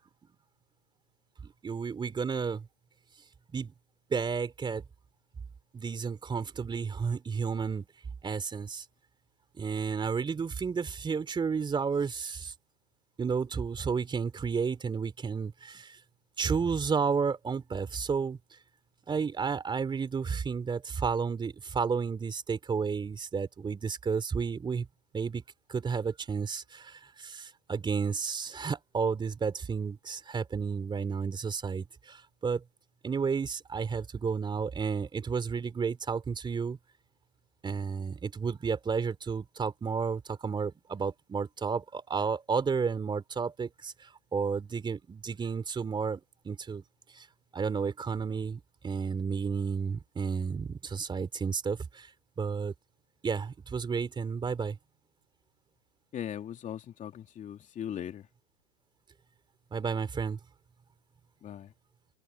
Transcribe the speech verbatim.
You, we, we're gonna be back at this uncomfortably hu- human essence. And I really do think the future is ours, you know, to so we can create and we can choose our own path. So I, I, I really do think that following the following these takeaways that we discussed, we, we maybe c- could have a chance against all these bad things happening right now in the society. But anyways, I have to go now, and it was really great talking to you. And it would be a pleasure to talk more, talk more about more top, uh, other and more topics, or digging digging into more into I don't know, economy and meaning and society and stuff. But yeah, it was great, and bye bye. Yeah, it was awesome talking to you. See you later. Bye bye, my friend. Bye.